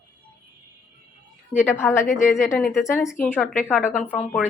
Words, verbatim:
যেটা ভালো লাগে যে যেটা নিতে চান স্ক্রিনশট রেখে অর্ডার কনফার্ম করে